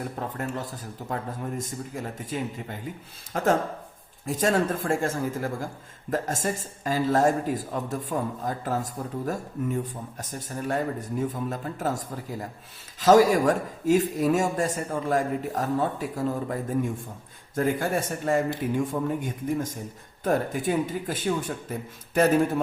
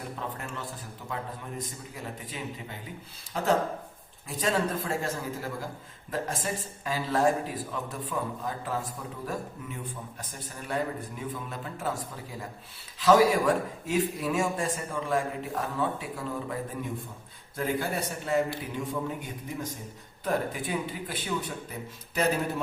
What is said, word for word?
Profit and loss असेल तो पार्टनर्समध्ये distribute केला, त्याची एंट्री पाहिली. आता याच्यानंतर पुढे काय सांगितलं बघा, the assets and liabilities of the firm R transfer to the new firm. Assets आणि लायबिलिटीज न्यू फर्मला पण ट्रान्सफर केल्या. How ever if any of the asset or liability R not taken over by the new firm, जर एखादी asset liability new फर्मने घेतली नसेल तर त्याची एंट्री कशी होऊ शकते त्या आधी मी तुम्हाला